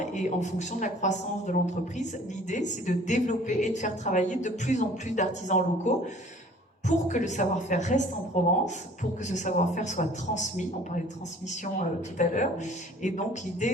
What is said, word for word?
Et en fonction de la croissance de l'entreprise, l'idée, c'est de développer et de faire travailler de plus en plus d'artisans locaux pour que le savoir-faire reste en Provence, pour que ce savoir-faire soit transmis. On parlait de transmission euh, tout à l'heure. Et donc, l'idée